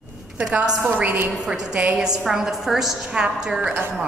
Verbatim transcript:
The gospel reading for today is from the first chapter of Mark.